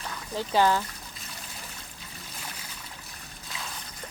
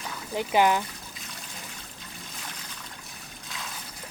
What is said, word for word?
Laika.